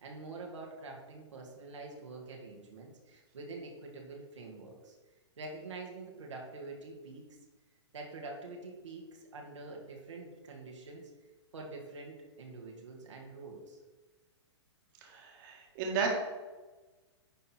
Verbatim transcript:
and more about crafting personalized work arrangements within equitable frameworks, recognizing the productivity peaks, that productivity peaks under different conditions for different individuals and roles. In that